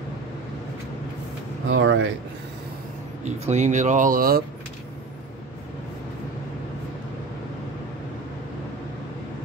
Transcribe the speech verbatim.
All right, you cleaned it all up.